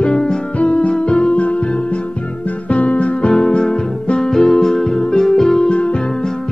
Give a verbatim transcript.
(no speech)